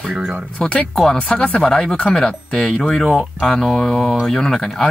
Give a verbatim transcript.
いろいろある。そう、結構あの探せばライブカメラっていろいろあの世の中にある